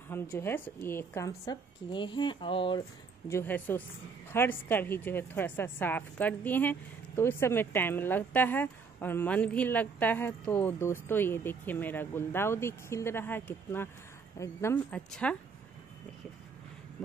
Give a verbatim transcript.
हम जो है ये काम सब किए हैं और जो है सो फर्श का भी जो है थोड़ा सा साफ़ कर दिए हैं। तो इस समय टाइम लगता है और मन भी लगता है। तो दोस्तों ये देखिए मेरा गुलदाउदी खिल रहा है, कितना एकदम अच्छा। देखिए